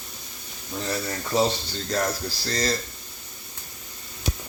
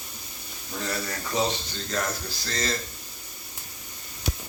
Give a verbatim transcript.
Bring that in closer so you guys can see it.